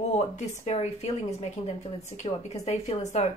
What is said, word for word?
or this very feeling is making them feel insecure because they feel as though